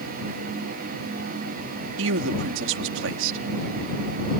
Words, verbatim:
Here the princess was placed.